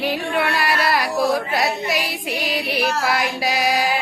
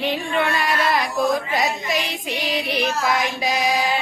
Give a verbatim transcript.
நின்றுணர கூற்றத்தை சீறி பாய்ந்த